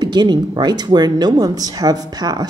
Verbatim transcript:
beginning, right, where no months have passed.